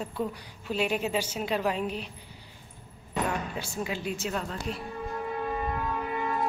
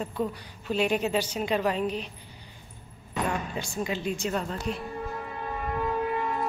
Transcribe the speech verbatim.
सबको फुलेरे के दर्शन करवाएंगे, तो आप दर्शन कर लीजिए बाबा के।